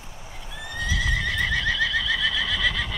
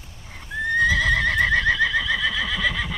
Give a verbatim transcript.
(no speech)